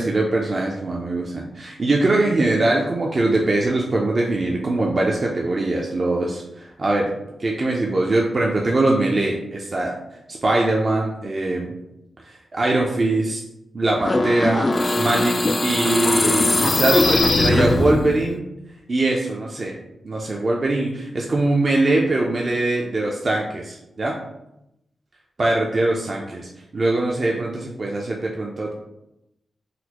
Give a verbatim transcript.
estilo de personajes que más me gustan. Y yo creo que en general como que los D P S los podemos definir como en varias categorías. Los, a ver, ¿qué, qué me decís vos? Yo, por ejemplo, tengo los melee. Está Spider-Man, eh, Iron Fist, La Pantera, Magic y quizás pues, Wolverine y eso, no sé. No sé, Wolverine es como un melee, pero un melee de, de los tanques, ¿ya? Para derretir a los tanques. Luego, no sé, de pronto se puede hacer de pronto